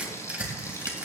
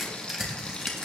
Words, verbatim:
(no speech)